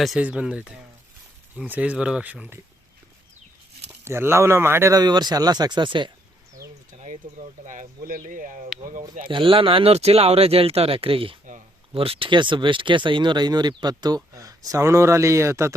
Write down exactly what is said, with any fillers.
Size ಬಂದೈತೆ ಹಿಂಗೆ size ಬರ್ಬೇಕು ಶುಂಠಿ. ಎಲ್ಲವೂ ನಾವು ಮಾಡಿರೋ ಈ ವರ್ಷ ಎಲ್ಲ ಸಕ್ಸಸ್ಸೇ. ಎಲ್ಲ ನಾನ್ನೂರು ಚೀಲ ಅವರೇಜ್ ಹೇಳ್ತಾವ್ರೆ ಎಕರೆಗೆ. ವರ್ಸ್ಟ್ ಕೇಸ್ ಬೆಸ್ಟ್ ಕೇಸ್ ಐನೂರು ಐನೂರ ಇಪ್ಪತ್ತು. ಸವಣೂರಲ್ಲಿ